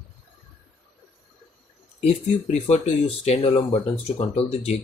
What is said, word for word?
If you prefer to use standalone buttons to control the jig,